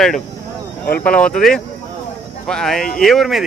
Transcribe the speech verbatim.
ఒల్పల పోతుంది. ఏ ఊరు మీది?